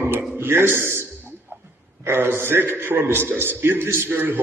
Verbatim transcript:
Yes, uh, Zach promised us in this very